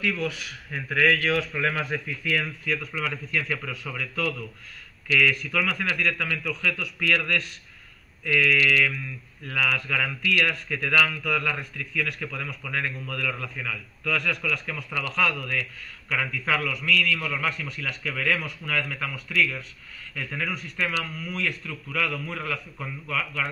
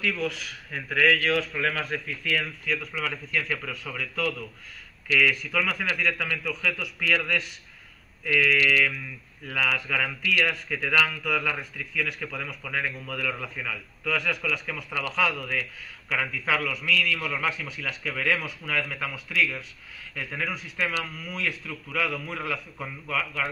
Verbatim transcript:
motivos, entre ellos problemas de eficiencia, ciertos problemas de eficiencia, pero sobre todo que si tú almacenas directamente objetos pierdes eh, las garantías que te dan todas las restricciones que podemos poner en un modelo relacional. Todas esas con las que hemos trabajado, de garantizar los mínimos, los máximos y las que veremos una vez metamos triggers, el tener un sistema muy estructurado, muy con